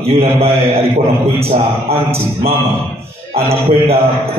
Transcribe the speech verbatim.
Yule ambaye alikuwa anakuita auntie, mama, anakwenda